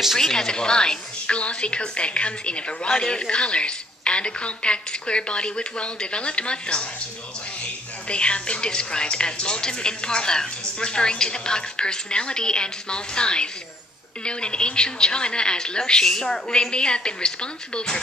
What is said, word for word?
Breed has a fine, glossy coat that comes in a variety of colors, and a compact square body with well-developed muscle. They have been described as multum in parvo, referring to the pug's personality and small size. Known in ancient China as Loshi, they may have been responsible for